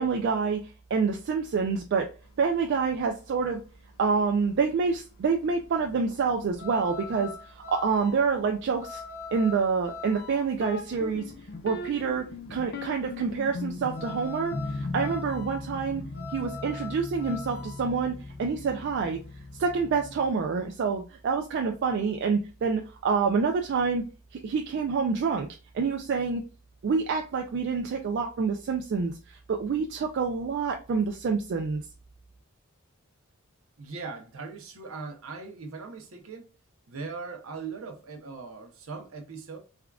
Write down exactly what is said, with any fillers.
Family Guy and The Simpsons, but Family Guy has sort of um, they've made they've made fun of themselves as well, because um, there are like jokes in the in the Family Guy series where Peter kind kind of compares himself to Homer. I remember one time he was introducing himself to someone and he said, "Hi, second best Homer." So that was kind of funny. And then um, another time he, he came home drunk and he was saying, "We act like we didn't take a lot from The Simpsons, but we took a lot from The Simpsons." Yeah, that is true. And I, if I'm not mistaken, there are a lot of ep- or some episodes